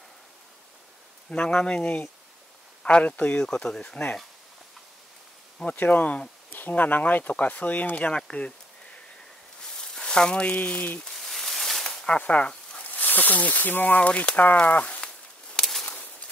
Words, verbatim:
長めにあるということですね。もちろん日が長いとかそういう意味じゃなく、寒い朝、特に霜が降りた